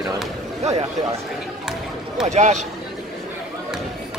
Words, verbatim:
Oh yeah, they are. Come on, Josh.